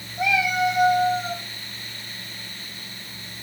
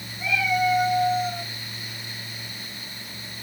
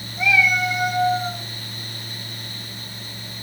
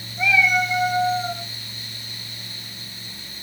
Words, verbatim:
(no speech)